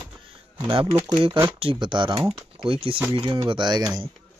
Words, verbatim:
मैं आप लोग को एक आज ट्रिक बता रहा हूँ, कोई किसी वीडियो में बताएगा नहीं।